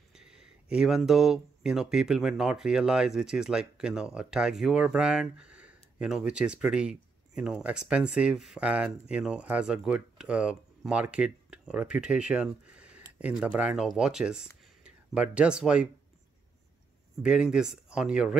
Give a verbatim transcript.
Even though, you know, people may not realize, which is like, you know, a Tag Heuer brand, you know, which is pretty, you know, expensive and, you know, has a good uh, market reputation in the brand of watches. But just by wearing this on your wrist,